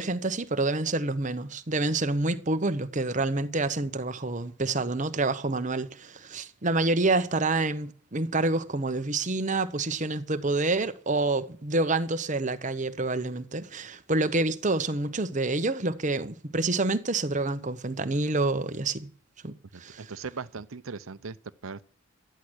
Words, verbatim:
gente así, pero deben ser los menos. Deben ser muy pocos los que realmente hacen trabajo pesado, ¿no? Trabajo manual. La mayoría estará en, en cargos como de oficina, posiciones de poder o drogándose en la calle probablemente. Por lo que he visto, son muchos de ellos los que precisamente se drogan con fentanilo y así. Son- Correcto. Entonces es bastante interesante esta parte